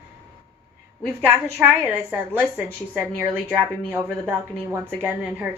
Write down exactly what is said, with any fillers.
We've got to try it, I said. Listen, she said, nearly dropping me over the balcony once again in her